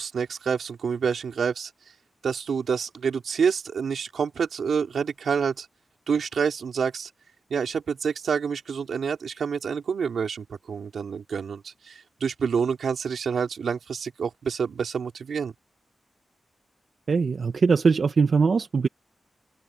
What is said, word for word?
Snacks greifst und Gummibärchen greifst, dass du das reduzierst, äh, nicht komplett, äh, radikal halt durchstreichst und sagst: „Ja, ich habe jetzt sechs Tage mich gesund ernährt, ich kann mir jetzt eine Gummibärchenpackung dann gönnen." Und durch Belohnung kannst du dich dann halt langfristig auch besser besser motivieren. Hey, okay, das will ich auf jeden Fall mal ausprobieren.